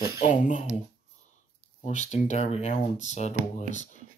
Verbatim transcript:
But oh no, worst thing Darby Allin said was,